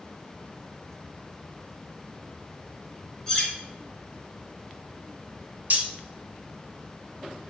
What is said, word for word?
(no speech)